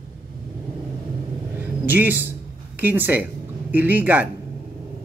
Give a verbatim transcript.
Gis, quince, Iligan.